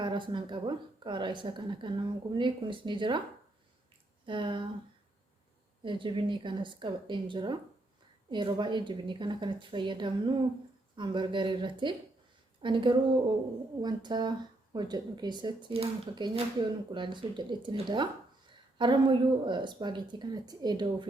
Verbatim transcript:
Qaaras nan qaba. Qaaraa isa kana kan nama gubne kunis ni jira. Jibinii kanas qabadheen jira. Yeroo baay'ee jibinii kana kanatti fayyadamnu hamburgerii irratti. Ani garuu wanta hojjedhu keessatti amma fakkeenyaaf yoo nuqulaalis hojjedhetti ni daa. Har'ammoo spaghetti kanatti eda'uuf